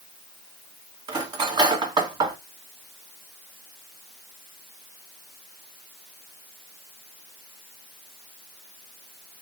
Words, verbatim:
(no speech)